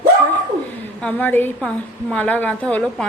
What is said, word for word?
আমার এই মালা গাঁথা হলো